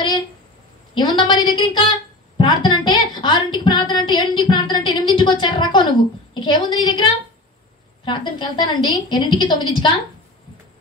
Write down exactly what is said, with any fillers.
ఏముందమ్మా నీ దగ్గర ఇంకా? ప్రార్థన అంటే ఆరింటికి ప్రార్థన అంటే ఏడింటికి ప్రార్థన అంటే ఎనిమిదింటికి వచ్చారు రకం నువ్వు. ఇక ఏముంది నీ దగ్గర? ప్రార్థనకి వెళ్తానండి ఎన్నింటికి? తొమ్మిదింటికా?